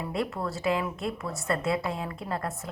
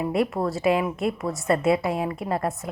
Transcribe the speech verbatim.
అండి పూజ టైంకి పూజ సర్దే టయానికి నాకు అస్సలు